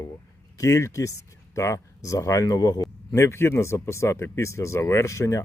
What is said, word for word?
кількість та загальну вагу. Необхідно записати після завершення